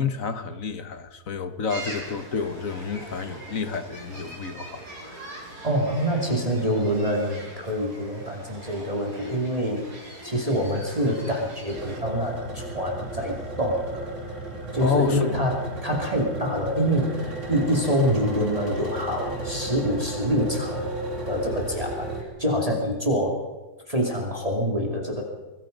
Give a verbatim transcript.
晕船很厉害，所以我不知道这个对对我这种晕船有厉害的人有不友好。哦，那其实邮轮呢，你可以不用担心这一个问题，因为其实我们是感觉不到那船在动的，就是因为它它太大了，因为一一艘邮轮呢有好十五十六层的这个甲板，就好像一座非常宏伟的这个